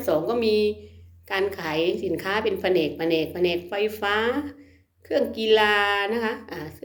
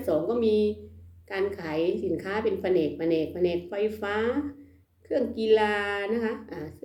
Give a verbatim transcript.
สองก็มีการขายสินค้าเป็นแผนกแผนกแผนกไฟฟ้าเครื่องกีฬานะคะอ่า